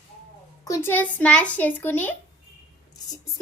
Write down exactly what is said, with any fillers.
కొంచెం స్మాష్ చేసుకుని